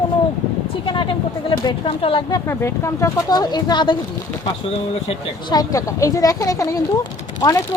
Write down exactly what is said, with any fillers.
কোনো chicken item করতে গেলে ব্রেড ক্রামটা লাগবে। আপনার ব্রেড ক্রামটা কত? এই যে আধা কেজি পাঁচশো গ্রাম হলো ষাট টাকা। ষাট টাকা। এই যে দেখেন এখানে কিন্তু অনেক